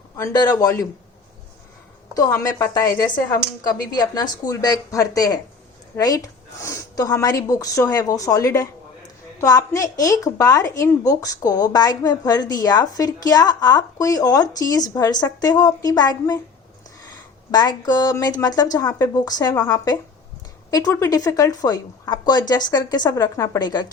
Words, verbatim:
Under a volume. तो हमें पता है जैसे हम कभी भी अपना स्कूल बैग भरते हैं, राइट, तो हमारी बुक्स जो है वो सॉलिड है। तो आपने एक बार इन बुक्स को बैग में भर दिया, फिर क्या आप कोई और चीज़ भर सकते हो अपनी बैग में? बैग में मतलब जहाँ पे बुक्स हैं वहाँ पे it would be difficult for you, आपको एडजस्ट करके सब रखना पड़ेगा।